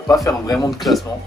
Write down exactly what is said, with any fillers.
pas faire vraiment de classement.